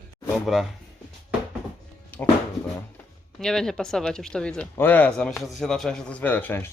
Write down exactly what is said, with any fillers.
Dobra. O kurde. Nie będzie pasować, już to widzę. O Jezu, myślę, że jedna część to jest wiele części.